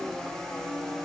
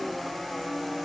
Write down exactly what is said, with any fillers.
(no speech)